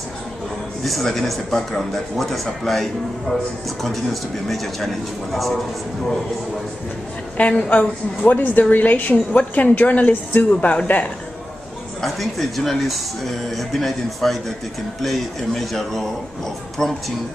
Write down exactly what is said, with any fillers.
This is against the background that water supply continues to be a major challenge for the cities. And uh, what is the relation, what can journalists do about that? I think the journalists uh, have been identified that they can play a major role of prompting